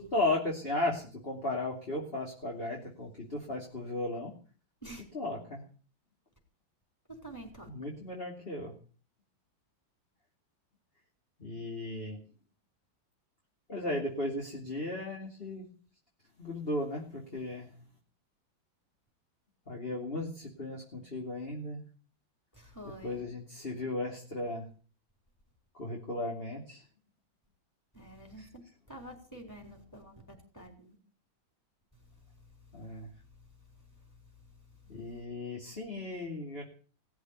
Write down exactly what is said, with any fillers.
toca, assim, ah, se tu comparar o que eu faço com a gaita com o que tu faz com o violão, tu toca. Eu também toco. Muito melhor que eu. E... Pois é, depois desse dia a gente grudou, né? Porque paguei algumas disciplinas contigo ainda. Foi. Depois a gente se viu extracurricularmente. É, a gente sempre estava se vendo pela universidade. É. E sim,